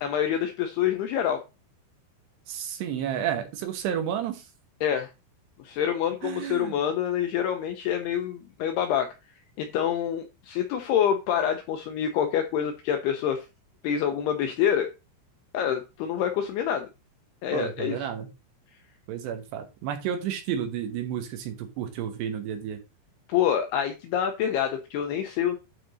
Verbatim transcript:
A maioria das pessoas no geral. Sim, é, é. O ser humano. É. O ser humano como ser humano, ele geralmente é meio, meio babaca. Então, se tu for parar de consumir qualquer coisa porque a pessoa fez alguma besteira, cara, tu não vai consumir nada. É, Pô, não é é isso. nada. Pois é, de fato. Mas que outro estilo de, de música assim tu curte ouvir no dia a dia? Pô, aí que dá uma pegada, porque eu nem sei o